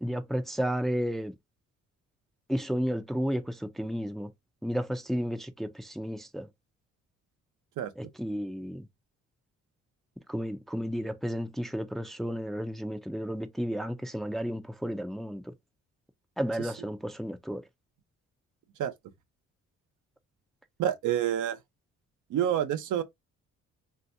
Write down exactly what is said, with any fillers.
di apprezzare i sogni altrui e questo ottimismo. Mi dà fastidio invece chi è pessimista e Certo. chi, come, come dire, appesantisce le persone nel raggiungimento dei loro obiettivi, anche se magari un po' fuori dal mondo. È Sì, bello sì, essere un po' sognatori. certo. Beh, eh, io adesso